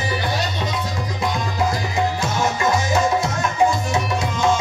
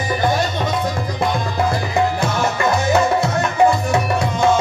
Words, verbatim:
(no speech)